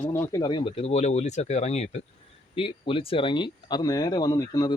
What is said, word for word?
നമുക്ക് നോക്കിയാൽ അറിയാൻ പറ്റും. ഇതുപോലെ ഒലിച്ചൊക്കെ ഇറങ്ങിയിട്ട് ഈ ഒലിച്ചിറങ്ങി അത് നേരെ വന്ന് നിൽക്കുന്നത്